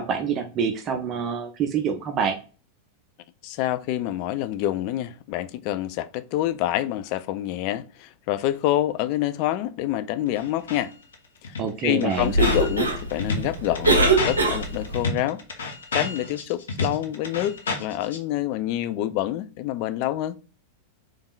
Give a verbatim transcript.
Bạn gì đặc biệt xong, ờ, khi sử dụng không bạn? Sau khi mà mỗi lần dùng đó nha, bạn chỉ cần giặt cái túi vải bằng xà phòng nhẹ rồi phơi khô ở cái nơi thoáng để mà tránh bị ẩm mốc nha. OK Khi mà không bạn. sử dụng á, thì bạn nên gấp gọn và cất ở một nơi khô ráo, tránh để tiếp xúc lâu với nước hoặc là ở những nơi mà nhiều bụi bẩn á, để mà bền lâu hơn.